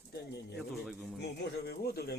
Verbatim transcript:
Та ні, ні. Я теж так думаю. Може виводили,